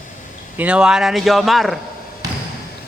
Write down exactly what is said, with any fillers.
Tinawanan ni Jomar.